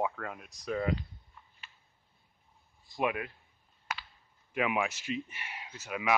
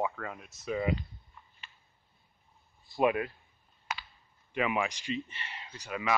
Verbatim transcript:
walk around. It's uh, flooded down my street. We just had a massive